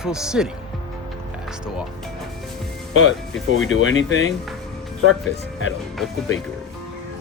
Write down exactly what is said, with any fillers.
city has to offer. But before we do anything, breakfast at a local bakery.